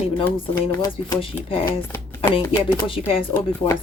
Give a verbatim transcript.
didn't even know who Selena was before she passed. I mean, yeah, before she passed or before I